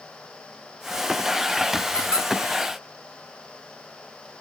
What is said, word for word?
(no speech)